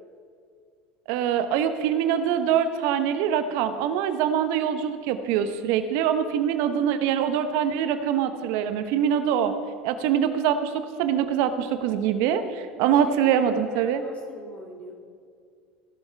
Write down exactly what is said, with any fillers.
Eee, ay yok, filmin adı Dört Haneli Rakam ama zamanda yolculuk yapıyor sürekli ama filmin adını yani o dört haneli rakamı hatırlayamıyorum. Filmin adı o. Atıyorum bin dokuz yüz altmış dokuz ise bin dokuz yüz altmış dokuz gibi ama hatırlayamadım tabii. Russell mı oynuyor?